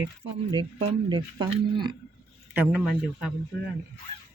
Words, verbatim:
เด็กปั๊มเด็กปั๊มเด็กปั๊มเติมน้ำมันอยู่ค่ะเพื่อนๆ